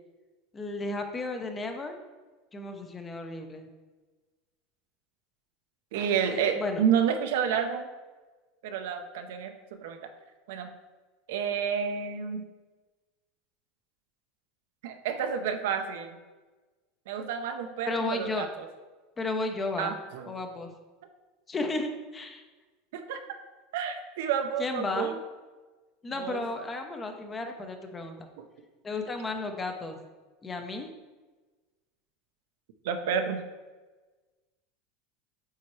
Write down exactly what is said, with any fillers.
El de Happier Than Ever, yo me obsesioné horrible. Y el, eh, bueno, no he escuchado el álbum, pero la canción es súper bonita. Bueno, eh, esta es súper fácil. Me gustan más los perros. Pero voy yo. Gatos. Pero voy yo, va. Ah. O va vos. Sí, va vos. ¿Quién va? No, pero hagámoslo así. Voy a responder tu pregunta. ¿Te gustan más los gatos? ¿Y a mí? Los perros.